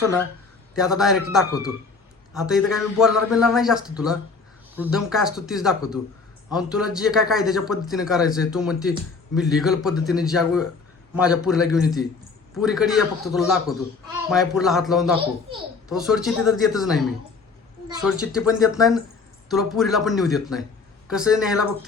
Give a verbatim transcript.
ना ते आता डायरेक्ट दाखवतो. आता इथं काय मी बोलणार मिळणार नाही जास्त तुला, तुला दम काय असतो तीच दाखवतो. आणि तुला जे काय कायद्याच्या पद्धतीने करायचं आहे तू म्हणते मी लिगल पद्धतीने ज्या माझ्या पुरीला घेऊन येते, पुरीकडे या फक्त तुला दाखवतो. माझ्या पुरीला हात लावून दाखव. तो सोडचिठ्ठी तर देतच नाही मी, सोडचिठ्ठी पण देत नाही, तुला पुरीला पण नेऊ देत नाही. कसं न्यायला बघते